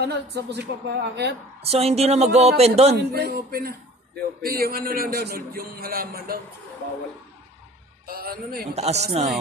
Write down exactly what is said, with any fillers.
Ano, sa po si Papa Akit? So hindi na mag-open doon? Hindi open na. Hindi, yung ano lang daw, yung halaman daw. Bawal. Uh, ano na yun? Ang taas na.